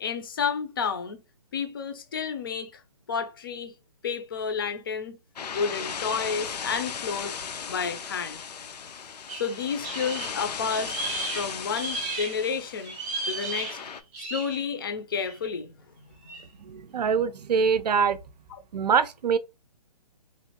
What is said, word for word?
In some town, people still make pottery, paper lantern, wooden toys, and cloth by hand. So these skills are passed from one generation to the next slowly and carefully. I would say that must make